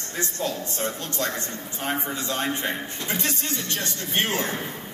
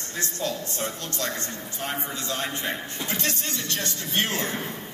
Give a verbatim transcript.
It is false, so it looks like it's time for a design change. But this isn't just a viewer.